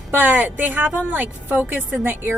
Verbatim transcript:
but they have them like focused in the area